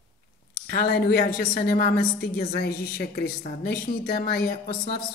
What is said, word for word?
Haleluja, že se nemáme stydět za Ježíše Krista. Dnešní téma je oslav